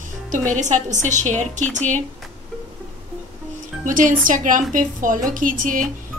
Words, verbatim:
तो मेरे साथ उसे शेयर कीजिए। मुझे इंस्टाग्राम पे फॉलो कीजिए